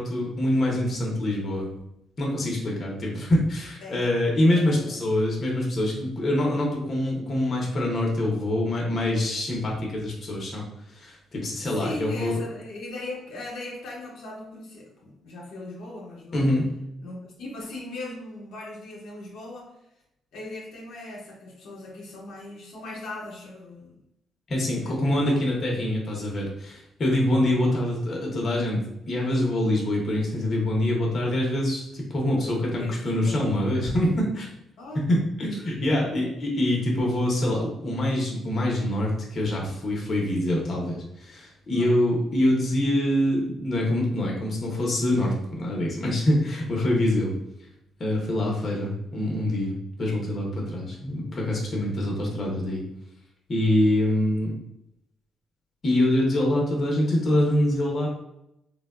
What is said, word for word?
muito mais interessante de Lisboa. Não consigo explicar, tipo. É. Eh, e mesmo as pessoas, mesmo as pessoas, eu no- noto como, como mais para norte eu vou, mais, mais simpáticas as pessoas são. Tipo, sei lá, Sim, eu é essa vou. a ideia, que- a ideia que tenho, apesar de não conhecer, já fui a Lisboa, mas não, Uhum, nunca estive assim mesmo vários dias em Lisboa. A ideia que tenho é essa, que as pessoas aqui são mais, são mais dadas. eh, é assim, co- como eu ando aqui na terrinha, estás a ver? Eu digo bom dia, boa tarde a, a toda a gente. E às vezes eu vou a Lisboa e por instância eu digo bom dia, boa tarde, e às vezes, tipo, houve uma pessoa que até me É cuspiu no chão uma vez. Oh, Yeah, e, e- e, tipo, eu vou, sei lá, o mais, o mais norte que eu já fui foi Viseu, talvez. E ah, eu, e eu dizia, não é como, não é como se não fosse norte, nada disso, mas, mas foi Viseu. Uh, fui lá à feira um, um dia, depois voltei logo para trás. Por acaso gostei muito das autoestradas daí. E, hum, e eu, eu dizia olá a toda a gente e toda a gente dizia olá.